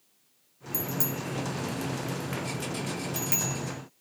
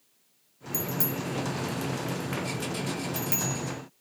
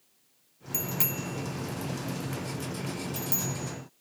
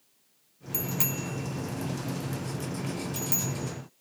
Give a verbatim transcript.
(no speech)